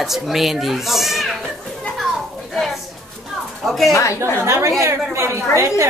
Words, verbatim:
That's Mandy's. Okay. Ma, you don't know. Not right there, baby. Right there.